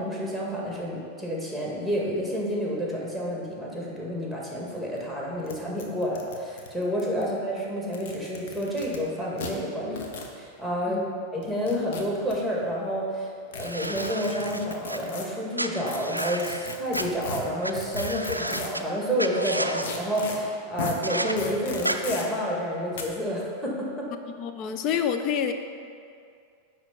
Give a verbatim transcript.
同时相反的是，这个钱也有一个现金流的转向问题嘛，就是比如说你把钱付给了他，然后你的产品过来了，就是我主要现在是目前为止是做这个范围内的管理，啊、呃，每天很多破事儿，然后呃每天供货商找，然后数据找，然后会计找，然后销售市场找，反正所有人都在找，然后啊、呃、每天有一个这种四氧化的这样一个角色。哦，所以我可以。